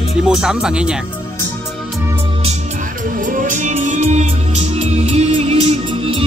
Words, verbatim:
đi mua sắm và nghe nhạc.